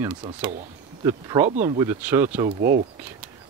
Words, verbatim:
and so on. The problem with the Church of Woke